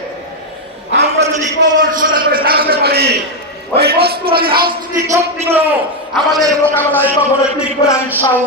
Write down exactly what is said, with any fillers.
আমরা যদি কোমর সোজা করে দাঁড়াতে পারি, ওই বস্তুবাদী রাজনৈতিক শক্তিগুলো আমাদের মোকাবেলায় কখনো টিকবে না ইনশাআল্লাহ।